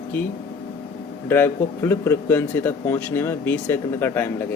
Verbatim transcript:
कि ड्राइव को full frequency तक पहुंचने में बीस सेकंड का टाइम लगेगा।